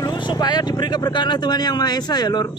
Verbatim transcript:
supaya diberi keberkahan oleh Tuhan Yang Maha Esa ya Lord.